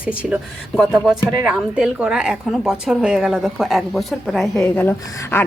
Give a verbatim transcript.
ছিল গত বছরের আম তেল করা, এখনো বছর হয়ে গেল, দেখো এক বছর প্রায় হয়ে গেল। আর